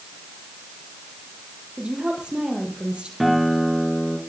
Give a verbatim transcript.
Could you help smiling, Prince?